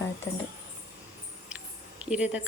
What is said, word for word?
ಆಯ್ತಂడి. ಕೀರೆದ